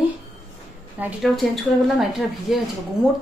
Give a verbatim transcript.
নাইটিটাও change করে বললাম, নাইটিটা ভিজে গেছিল, ঘুমোর